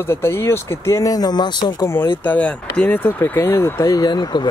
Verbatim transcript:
Los detallillos que tiene nomás son como ahorita, vean, tiene estos pequeños detalles ya en el convertidor.